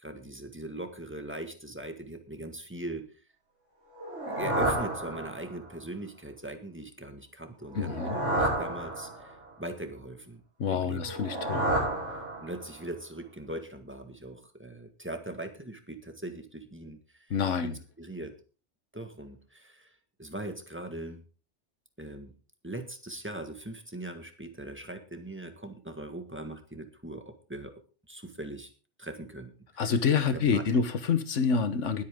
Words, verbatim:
gerade diese diese lockere, leichte Seite, die hat mir ganz viel geöffnet zu meiner eigenen Persönlichkeit, Seiten, die ich gar nicht kannte und die hat mir Mhm. wirklich damals weitergeholfen im Wow, das Leben. finde ich toll. Und als ich wieder zurück in Deutschland war, habe ich auch, äh, Theater weitergespielt, tatsächlich durch ihn Nein. inspiriert. Doch, und es war jetzt grade, ähm, letztes Jahr, also fünfzehn Jahre später, da schreibt er mir, er kommt nach Europa, er macht hier 'ne Tour, ob wir zufällig treffen könnten. Also der Herr Und da G., war den du vor fünfzehn Jahren in Arge